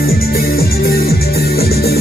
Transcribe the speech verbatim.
(no speech)